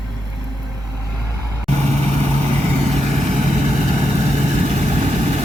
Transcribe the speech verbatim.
(no speech)